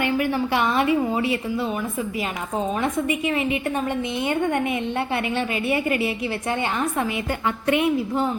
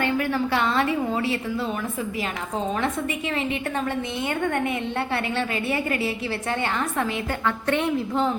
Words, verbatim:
പറയുമ്പോൾ നമുക്ക് ആദ്യം ഓടിയെത്തുന്നത് ഓണസദ്യയാണ്. അപ്പോൾ ഓണസദ്യക്ക് വേണ്ടിയിട്ട് നമ്മൾ നേരത്തെ തന്നെ എല്ലാ കാര്യങ്ങളും റെഡിയാക്കി റെഡിയാക്കി വെച്ചാൽ ആ സമയത്ത് അത്രയും വിഭവം